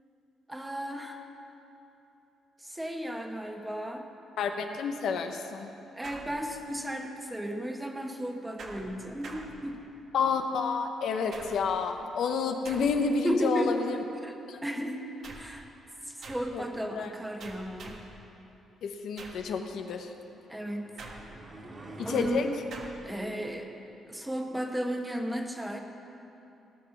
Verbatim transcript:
Ah, şey ya galiba. Şerbetli mi seversin? Evet, ben sütlü şerbetli severim. O yüzden ben soğuk baklava diyeceğim. Aa, evet ya. Onu unuttum. Benim de birinci o olabilir. Soğuk Çok baklava güzel. akar ya. Kesinlikle çok iyidir. Evet. O zaman İçecek. eee, soğuk baklavanın yanına çay.